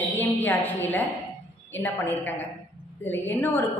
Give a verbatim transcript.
DMK ஆட்சியில் என்ன பண்ணியிருக்காங்க, இதில் என்ன ஒரு